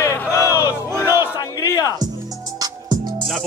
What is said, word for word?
dos, uno, sangría.